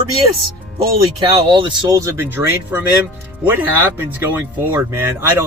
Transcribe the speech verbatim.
Morbius, holy cow, all the souls have been drained from him. What happens going forward, man? I don't